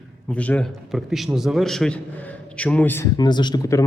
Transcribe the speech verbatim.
вже практично завершують. Чомусь не заштукатурено